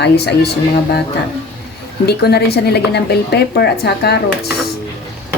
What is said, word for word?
Ayos-ayos yung mga bata. Hindi ko na rin siya nilagyan ng bell pepper at saka carrots.